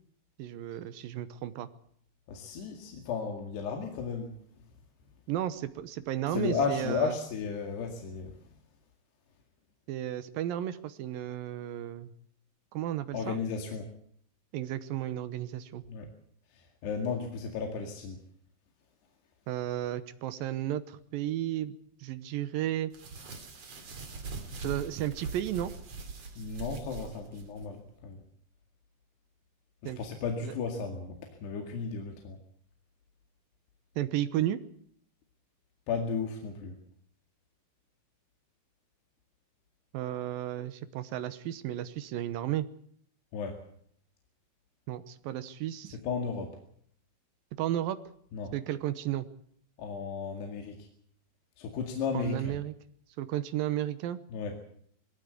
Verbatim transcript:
si je me, si je me trompe pas. Ah, si, si, enfin, il y a l'armée quand même. Non, c'est pas, c'est pas une C'est armée, le c'est H, le euh, H, c'est. Euh, ouais, c'est. c'est euh, c'est pas une armée, je crois, c'est une. euh, Comment on appelle ça? Organisation. Exactement, une organisation. Ouais. Euh, non, du coup, c'est pas la Palestine. Euh, tu penses à un autre pays, je dirais. Euh, C'est un petit pays, non? Non, ça va, c'est un pays normal quand même. C'est Je un, pensais pas du tout à ça, moi. Je n'avais aucune idée, honnêtement. c'est un pays connu? Pas de ouf non plus. Euh, j'ai pensé à la Suisse, mais la Suisse, il a une armée. Ouais. Non, c'est pas la C'est Suisse. pas en Europe. C'est pas en Europe? C'est Non. quel continent? En Amérique. Sur le continent En américain. Amérique? Sur le continent américain? Ouais.